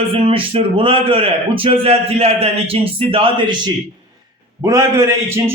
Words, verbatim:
çözülmüştür. Buna göre bu çözeltilerden ikincisi daha derişik. Buna göre ikinci